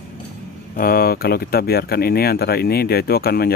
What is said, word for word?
Uh, kalau kita biarkan ini antara ini, dia itu akan menjadi